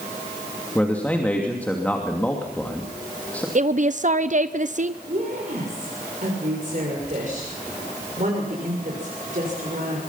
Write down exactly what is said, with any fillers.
Where the same agents have not been multiplied. So it will be a sorry day for the sea? Yes, agreed Sarah Dish. One of the infants just arrived